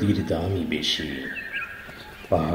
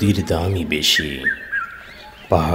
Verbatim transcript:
তীর দামই বেশি।